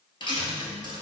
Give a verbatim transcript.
(no speech)